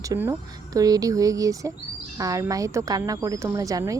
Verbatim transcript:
জন্য। তো রেডি হয়ে গিয়েছে, আর মাহি তো কান্না করে তোমরা জানোই।